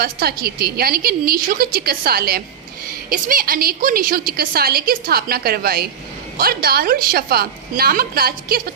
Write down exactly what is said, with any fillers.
व्यवस्था की थी, यानी कि निःशुल्क चिकित्सालय। इसमें अनेकों निःशुल्क चिकित्सालय की स्थापना करवाई और दारुल शफा नामक राजकीय